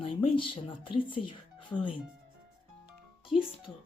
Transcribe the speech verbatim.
найменше на тридцять хвилин. Тісто